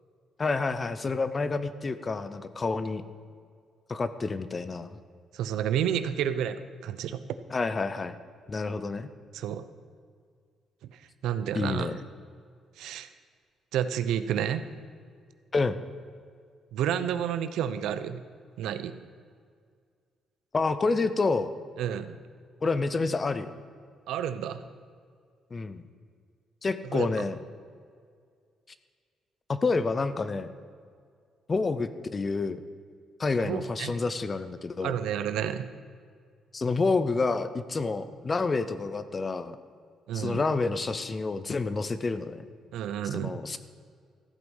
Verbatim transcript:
はいはいはい。それが前髪っていうか、なんか顔にかかってるみたいな。そうそう、なんか耳にかけるぐらいの感じの。はいはいはい。なるほどね。そう。なんだよな。いいね。じゃあ次行くね。うん。ブランド物に興味がある？ない？ああ、これで言うと、うん。俺はめちゃめちゃあるよ。あるんだ。うん。結例えば。構ね、例えばなんかね、ボーグっていう海外のファッション雑誌があるんだけど、あるね、あるね。その防具がいつもランウェイとかがあったら、そのうん。ランウェイの写真を全部載せてるのね。うんうんその、うん。